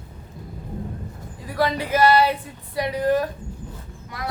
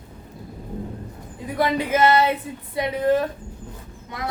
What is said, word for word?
ఇదిగోండి గాయ్స్ ఇచ్చాడు